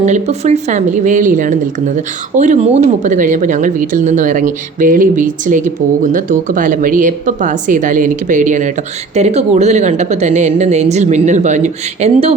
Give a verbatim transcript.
ഞങ്ങളിപ്പോൾ full family വേളിയിലാണ് നിൽക്കുന്നത്. ഒരു മൂന്ന് മുപ്പത് കഴിഞ്ഞപ്പോൾ ഞങ്ങൾ വീട്ടിൽ നിന്ന് ഇറങ്ങി വേളി ബീച്ചിലേക്ക് പോകുന്ന തൂക്കുപാലം വഴി എപ്പോൾ പാസ് ചെയ്താലും എനിക്ക് പേടിയാണ് കേട്ടോ. തിരക്ക് കൂടുതൽ കണ്ടപ്പോൾ തന്നെ എൻ്റെ നെഞ്ചിൽ മിന്നൽ പാഞ്ഞു. എന്തോ